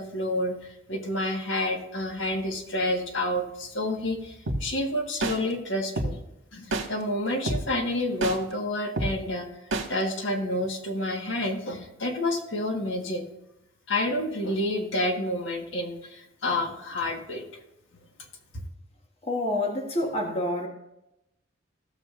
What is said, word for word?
floor with my head uh, hand stretched out so he she would slowly trust me. The moment she finally walked over and uh, touched her nose to my hand, that was pure magic. I don't relive that moment in a heartbeat. Oh, that's so adorable.